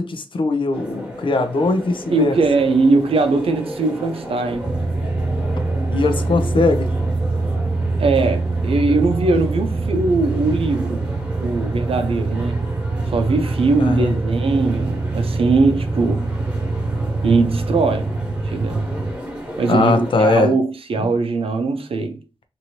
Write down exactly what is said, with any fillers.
destruir o criador e vice-versa. E, é, e o criador tenta destruir o Frankenstein. E eles conseguem. É, eu não vi, eu não vi o, o, o livro, o verdadeiro, né? Só vi filme, ah. desenho, assim, tipo, e destrói. Chega. Mas ah, o livro tá, é. oficial, original, eu não sei.